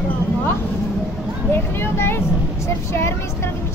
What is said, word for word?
देख लियो गाइस, सिर्फ शहर में इस तरह की